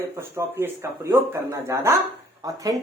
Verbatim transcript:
apostrophe S का प्रयोग करना ज्यादा ऑथेंटिक